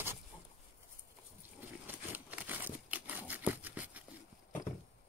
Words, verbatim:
(no speech)